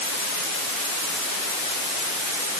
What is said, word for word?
(no speech)